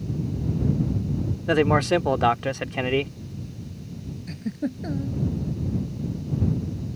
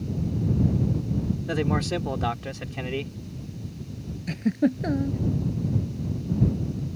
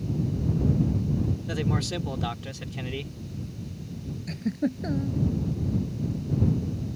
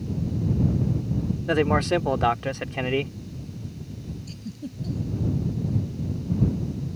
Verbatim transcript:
Nothing more simple, Doctor, said Kennedy.